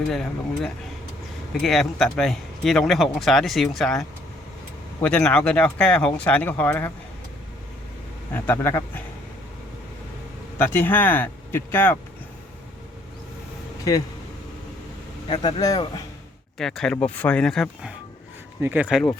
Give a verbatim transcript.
เรื่อยๆครับลงเรื่อยๆเมื่อกี้แอร์เพิ่งตัดไปยี่ลงได้หกองศาได้สี่องศากลัวจะหนาวเกินเอาแค่หกองศานี่ก็พอแล้วครับตัดไปแล้วครับตัดที่ห้าจุดเก้าโอเคแอร์ตัดแล้วแก้ไขระบบไฟนะครับนี่แก้ไขระบบ